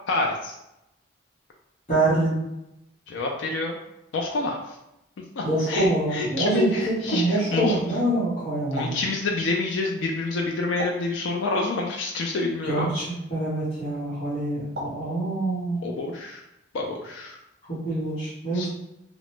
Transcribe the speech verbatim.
Paris. Berlin. Cevap veriyorum. Moskova. Moskova. Nereden Kimi, bilecektim? Moskova. Ne alaka ya? ikimiz de bilemeyeceğiz, birbirimize bildirmeyelim diye bir sorun var o zaman. Hiç kimse bilmiyor abi. Gerçekten evet ya. Hani aa, O boş. Baboş. çok ilginç. Neyse.